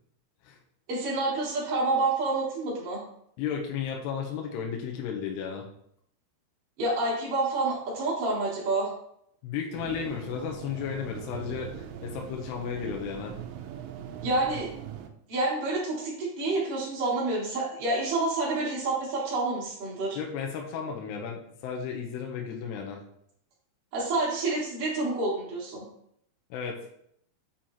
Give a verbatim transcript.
E senin arkadaşına permaban falan atılmadı mı? Yok, kimin yaptığı anlaşılmadı ki, oyundaki iki belli değil yani. Ya I P ban falan atamadılar mı acaba? Büyük ihtimalle yemiyormuş. Zaten sunucu oynamıyordu. Sadece hesapları çalmaya geliyordu yani. Yani yani böyle toksiklik niye yapıyorsunuz anlamıyorum. Sen, ya inşallah sen de böyle hesap hesap çalmamışsındır. Yok, ben hesap çalmadım ya. Ben sadece izledim ve güldüm yani. Ha, sadece şerefsizliğe tanık oldum diyorsun. Evet.